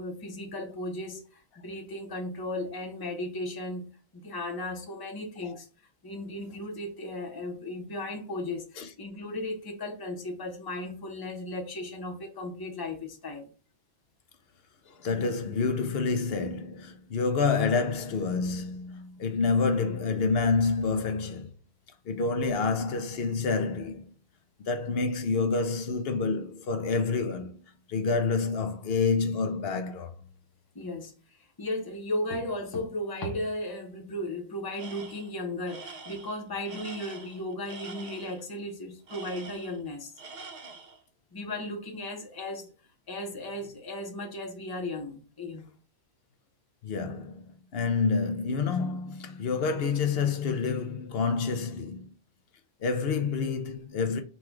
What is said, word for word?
physical poses, breathing control, and meditation, dhyana, so many things. In, includes it uh, uh, behind poses, included ethical principles, mindfulness, relaxation of a complete lifestyle. That is beautifully said. Yoga adapts to us. It never de- uh, demands perfection. It only asks us sincerity. That makes yoga suitable for everyone, regardless of age or background. Yes, yes. Yoga is also provide uh, pro- provide looking younger because by doing your yoga, you will excel. It's, it's provide the youngness. We were looking as as as as as much as we are young. Yeah. Yeah, and uh, you know, yoga teaches us to live consciously. Every breath, every